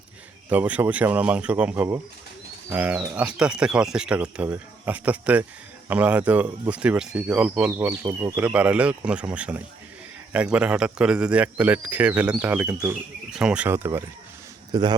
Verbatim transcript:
তো অবশ্যই অবশ্যই আমরা মাংস কম খাবো, আস্তে আস্তে খাওয়ার চেষ্টা করতে হবে। আস্তে আস্তে আমরা হয়তো বুঝতেই পারছি যে অল্প অল্প অল্প অল্প করে বাড়ালেও কোনো সমস্যা নেই। একবারে হঠাৎ করে যদি এক প্লেট খেয়ে ফেলেন তাহলে কিন্তু সমস্যা হতে পারে। তো